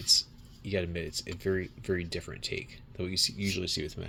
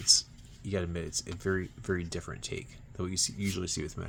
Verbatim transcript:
it's, you gotta admit, it's a very, very different take than what you see, usually see with men.